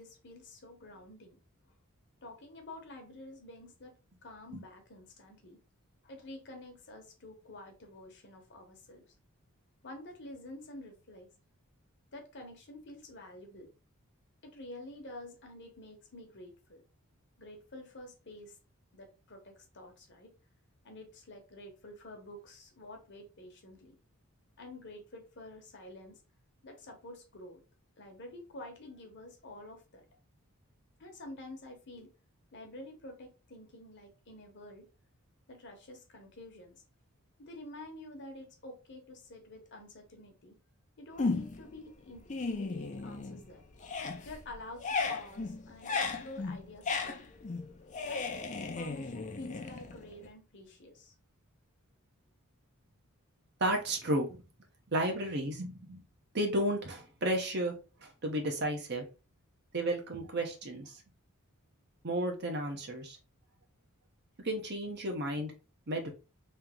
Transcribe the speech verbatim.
This feels so grounding. Talking about libraries brings that calm back instantly. It reconnects us to a quieter version of ourselves, one that listens and reflects. That connection feels valuable. It really does, and it makes me grateful. Grateful for space that protects thoughts, right? And it's like grateful for books what wait patiently, and grateful for silence that supports growth. Library quietly give us all of that. And sometimes I feel library protect thinking like in a world that rushes conclusions. They remind you that it's okay to sit with uncertainty. You don't need to be in immediate answers there. You're allowed to pause and explore ideas slowly. That permission feels like rare and precious. That's true. Libraries, they don't pressure to be decisive, they welcome questions more than answers. You can change your mind mid